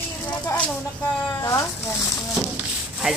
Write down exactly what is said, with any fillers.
Naka ano, naka... Huh? Yan.